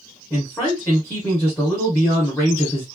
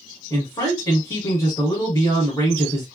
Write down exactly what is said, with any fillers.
in front and keeping just a little beyond the range of his